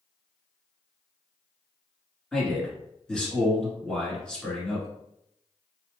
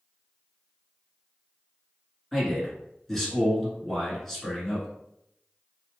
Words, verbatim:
I did. This old, wide, spreading oak.